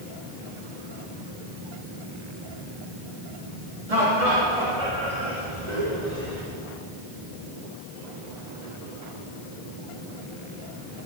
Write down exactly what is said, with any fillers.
(no speech)